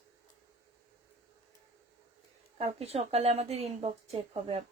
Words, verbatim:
কালকে সকালে আমাদের ইনবক্স চেক হবে।